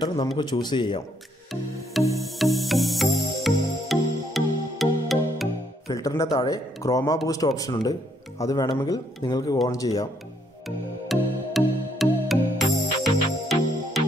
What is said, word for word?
നമുക്ക് ചൂസ് ചെയ്യാം. ഫിൽറ്ററിൻ്റെ താഴെ ക്രോമ ബൂസ്റ്റ് ഓപ്ഷൻ ഉണ്ട്, അത് വേണമെങ്കിൽ നിങ്ങൾക്ക് ഓൺ ചെയ്യാം.